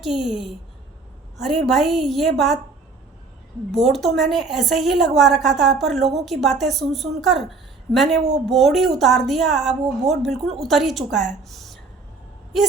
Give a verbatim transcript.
कि अरे भाई ये बात, बोर्ड तो मैंने ऐसे ही लगवा रखा था, पर लोगों की बातें सुन सुन कर मैंने वो बोर्ड ही उतार दिया। अब वो बोर्ड बिल्कुल उतर ही चुका है।